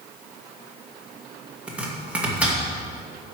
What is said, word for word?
(no speech)